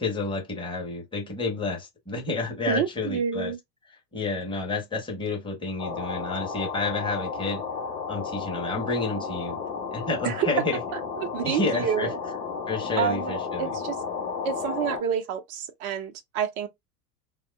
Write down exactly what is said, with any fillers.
Kids are lucky to have you. They c they blessed. They are they are Thank truly you. blessed. Yeah, no, that's that's a beautiful thing you're doing, honestly, if I ever have a kid, I'm teaching 'em, I'm bringing 'em to you. Okay. Thank Yeah, for you. for surely, Um, for surely. it's just it's something that really helps, and I think